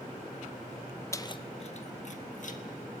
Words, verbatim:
(no speech)